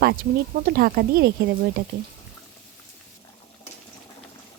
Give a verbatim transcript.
পাঁচ মিনিট মতো ঢাকা দিয়ে রেখে দেবো এটাকে।